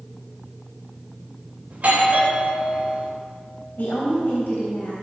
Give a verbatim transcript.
The only thing to do now